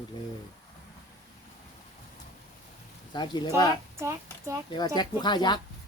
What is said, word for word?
เลยภาษาอังกฤษเรียกว่าแจ็คแจ็คเรียกว่าแจ็คผู้ฆ่ายักษ์